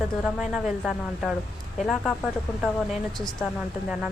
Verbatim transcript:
దూరమైనా వెళ్తాను అంటాడు. ఎలా కాపాడుకుంటావో నేను చూస్తాను అంటుంది అనంత.